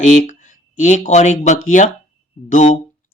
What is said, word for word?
एक, एक और एक बकिया दो,